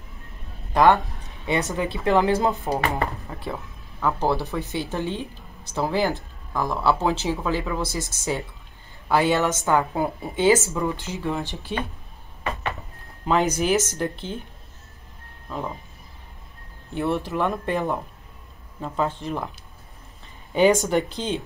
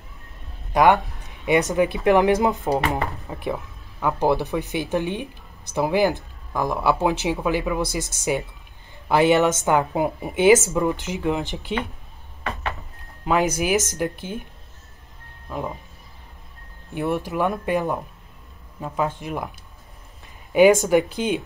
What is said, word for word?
tá? Essa daqui pela mesma forma, ó. Aqui, ó. A poda foi feita ali, estão vendo? Olha lá, a pontinha que eu falei pra vocês que seca. Aí ela está com esse broto gigante aqui, mais esse daqui, olha lá, e outro lá no pé, lá, ó, na parte de lá. Essa daqui,